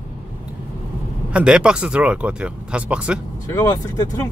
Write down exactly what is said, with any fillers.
한 네 박스 들어갈 것 같아요. 다섯 박스? 제가 봤을 때 트렁크